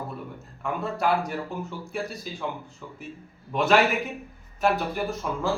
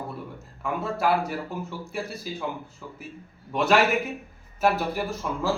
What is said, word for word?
বলবে আমরা তার যেরকম শক্তি আছে সেই শক্তি বজায় রেখে তার যথাযথ সম্মান